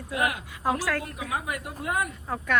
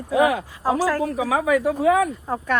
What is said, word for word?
เออเอามือกุมกับมัดไปตัวเพื่อนเอากา